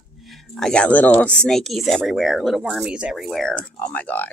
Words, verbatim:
I got little snakies everywhere, little wormies everywhere. Oh my gosh.